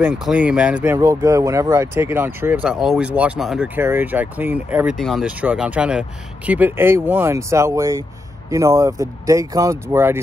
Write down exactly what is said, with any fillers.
been clean, man. It's been real good. Whenever I take it on trips, I always wash my undercarriage. I clean everything on this truck. I'm trying to keep it A one, so that way, you know, if the day comes where I